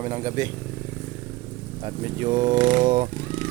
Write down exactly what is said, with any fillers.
kami ng gabi at medyo